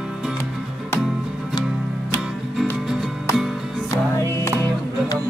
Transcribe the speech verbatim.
सारी